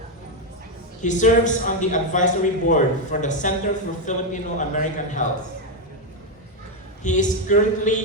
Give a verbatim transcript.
He serves on the advisory board for the Center for Filipino American Health. He is currently